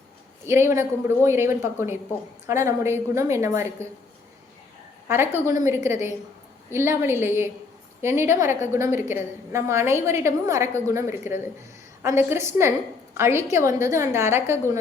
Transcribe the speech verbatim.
இறைவனை கும்பிடுவோம், இறைவன் பக்கம் நிற்போம். ஆனால் நம்முடைய குணம் என்னவா இருக்குது? அரக்க குணம் இருக்கிறதே, இல்லாமல் இல்லையே. என்னிடம் அரக்க குணம் இருக்கிறது, நம்ம அனைவரிடமும் அரக்க குணம் இருக்கிறது. அந்த கிருஷ்ணன் அழிக்க வந்தது அந்த அரக்க குணம்.